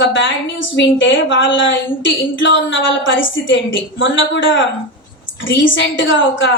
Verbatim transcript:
ఒక bad news వింటే వాళ్ళ ఇంటి ఇంట్లో ఉన్న వాళ్ళ పరిస్థితి ఏంటి? మొన్న కూడా రీసెంట్గా ఒక